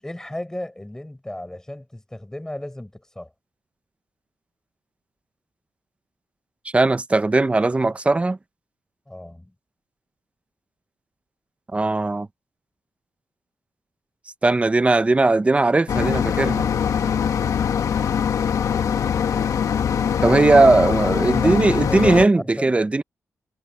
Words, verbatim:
ايه الحاجة اللي انت علشان تستخدمها لازم تكسرها؟ عشان استخدمها لازم اكسرها. اه. اه. استنى، دينا دينا دينا عارفها، دينا فاكرها. طب هي اديني اديني هنت عشان كده، اديني.